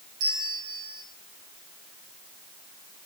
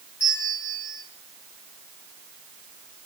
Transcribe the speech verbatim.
(no speech)